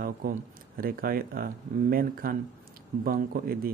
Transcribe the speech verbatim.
ko rekai menkan bangko edi